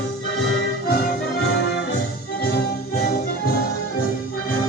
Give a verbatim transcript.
(no speech)